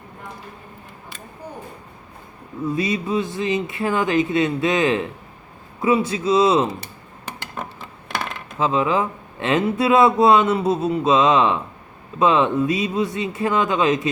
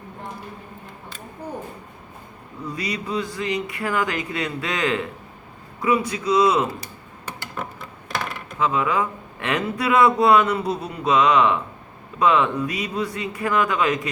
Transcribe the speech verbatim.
lives in Canada 이렇게 되는데 그럼 지금 봐봐라 and라고 하는 부분과 봐 lives in Canada가 이렇게